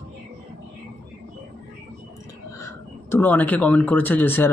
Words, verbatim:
তোমরা অনেকে কমেন্ট করেছো যে স্যার